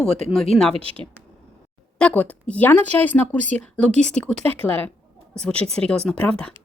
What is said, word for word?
нові навички. Так от, я навчаюсь на курсі «Логістик-утвеклере». Звучить серйозно, правда?